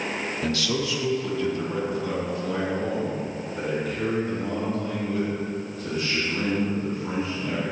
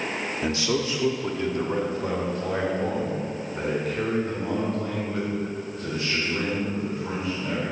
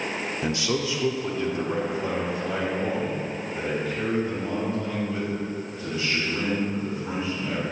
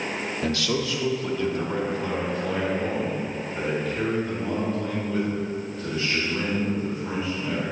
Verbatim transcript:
and so swiftly did the red cloud fly along that it carried the monoplane with it, to the chagrin of the French navigation.